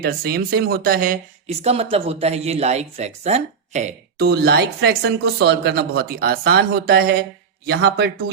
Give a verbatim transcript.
Same same होता है, इसका मतलब होता है ये लाइक फ्रैक्शन है। तो लाइक फ्रैक्शन को सॉल्व करना बहुत ही आसान होता है। यहाँ पर टू